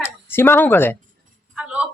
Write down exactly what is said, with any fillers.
સીમા શું કરે?